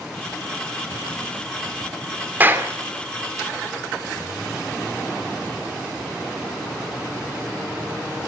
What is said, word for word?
(no speech)